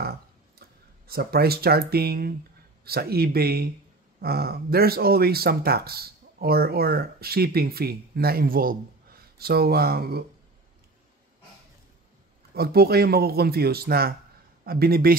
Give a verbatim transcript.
sa price charting, sa eBay, uh, there's always some tax or or shipping fee na involved. So uh, wag po kayong mako-confuse na uh, binibase